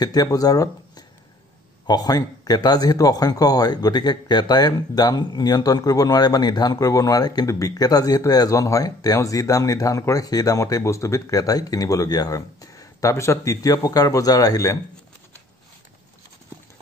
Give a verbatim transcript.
তেতিয়া বজাৰত অসংখ্য ক্ৰেতা যেহেতু অসংখ্য হয় গতিকে ক্ৰেতাই দাম নিয়ন্ত্ৰণ কৰিব নোৱাৰে বা নিৰ্ধাৰণ কৰিব নোৱাৰে কিন্তু বিক্ৰেতা যেহেতু এজন হয় তেওঁ যি দাম নিৰ্ধাৰণ কৰে সেই দামতে বস্তুবিধ ক্ৰেতাই কিনিবলগীয়া হয় তাৰপিছত তৃতীয় প্ৰকাৰ বজাৰ আহিলে